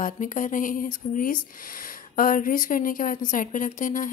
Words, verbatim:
बाद में कर रहे हैं इसको ग्रीस। और ग्रीस करने के बाद में साइड पे रख देना है।